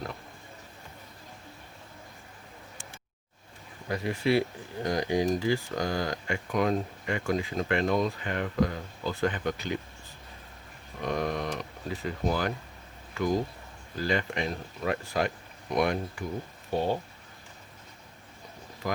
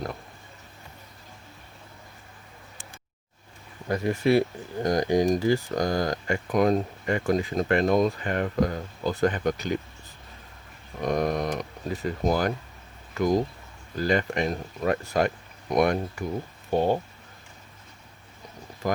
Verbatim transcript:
As you see, uh, in this uh, aircon air conditioner panels have uh, also have a clip. Uh, this is one, two, left and right side. One, two, four.